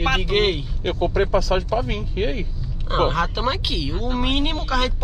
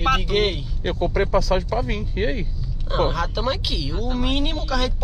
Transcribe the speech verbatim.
Liguei. Eu comprei passagem pra vir. E aí? Ah, já estamos aqui. O mínimo que a gente